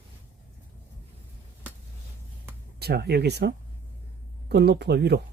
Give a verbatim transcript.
자, 여기서 끝 높이가 위로